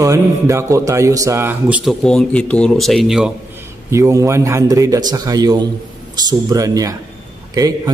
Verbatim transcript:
Ngayon, dako tayo sa gusto kong ituro sa inyo. Yung one hundred at saka yung sobra niya. Okay?